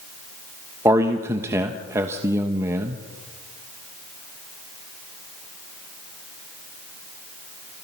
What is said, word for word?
Are you content? Asked the young man.